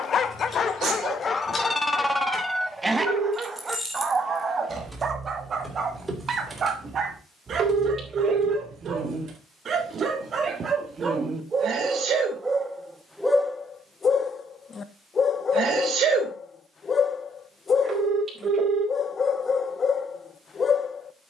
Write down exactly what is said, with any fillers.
(no speech)